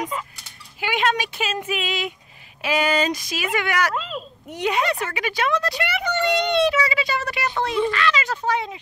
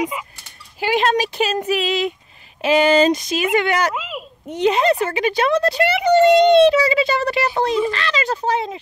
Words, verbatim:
Here we have Mackenzie, and she's about, yes, we're going to jump on the trampoline. We're going to jump on the trampoline. Ah, there's a fly on your